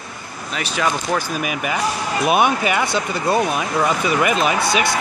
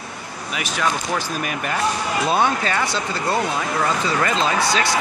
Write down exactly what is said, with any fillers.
Nice job of forcing the man back. Long pass up to the goal line, or up to the red line. Six.